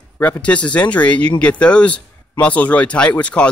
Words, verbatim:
repetitious injury, you can get those muscles really tight, which cause